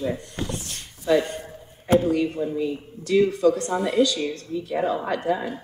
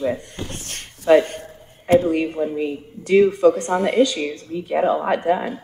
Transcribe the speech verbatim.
with. But I believe when we do focus on the issues, we get a lot done.